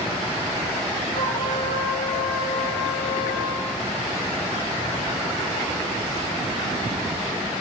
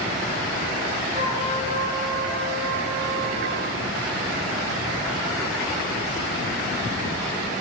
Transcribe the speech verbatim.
(no speech)